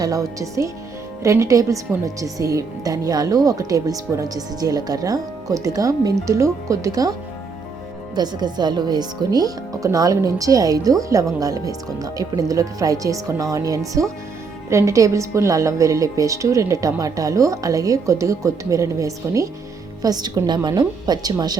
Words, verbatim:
మసాలా వచ్చేసి రెండు table spoon వచ్చేసి ధనియాలు, ఒక టేబుల్ స్పూన్ వచ్చేసి జీలకర్ర, కొద్దిగా మెంతులు, కొద్దిగా గసగసాలు వేసుకొని ఒక నాలుగు నుంచి ఐదు లవంగాలు వేసుకుందాం. ఇప్పుడు ఇందులోకి ఫ్రై చేసుకున్న ఆనియన్స్, రెండు టేబుల్ స్పూన్ల అల్లం వెల్లుల్లి పేస్టు, రెండు టమాటాలు, అలాగే కొద్దిగా కొత్తిమీరని వేసుకొని ఫస్ట్ కూడా మనం పచ్చి మసాలా